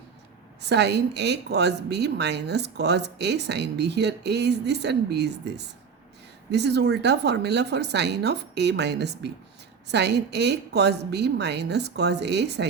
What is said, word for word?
Sin A cos B minus cos A sin B. Here A is this and B is this. This is ulta formula for sin of A minus B. Sin A cos B minus cos A sin